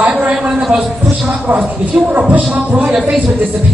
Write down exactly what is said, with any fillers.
If you want to push them across, if you want to push them across, your face would disappear.